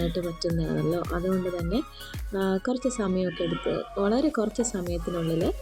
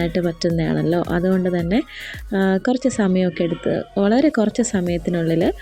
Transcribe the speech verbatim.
ആയിട്ട് പറ്റുന്നതാണല്ലോ. അതുകൊണ്ട് തന്നെ കുറച്ച് സമയമൊക്കെ എടുത്ത് വളരെ കുറച്ച് സമയത്തിനുള്ളിൽ